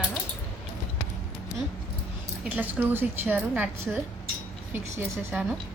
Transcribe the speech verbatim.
ఇట్లా స్క్రూస్ ఇచ్చారు, nuts fix చేసేసాను.